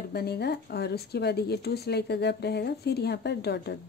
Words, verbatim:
बनेगा और उसके बाद ये टू सिलाई का गैप रहेगा, फिर यहाँ पर डॉट डॉट